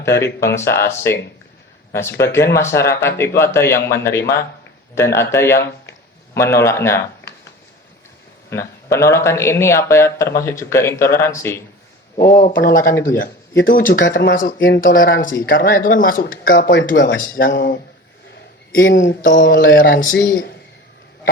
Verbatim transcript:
dari bangsa asing. Nah, sebagian masyarakat itu ada yang menerima dan ada yang menolaknya. Nah, penolakan ini apa ya termasuk juga intoleransi? Oh, penolakan itu ya. Itu juga termasuk intoleransi karena itu kan masuk ke poin dua, Mas. Yang intoleransi